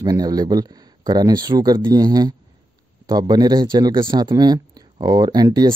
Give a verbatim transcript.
मैंने अवेलेबल कराने शुरू कर दिए हैं। तो आप बने रहे चैनल के साथ में। और एन टी एस